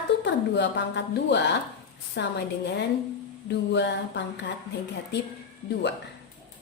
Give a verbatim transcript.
satu per dua pangkat dua sama dengan dua pangkat negatif dua.